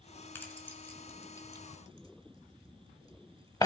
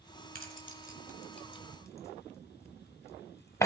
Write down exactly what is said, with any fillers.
(no speech)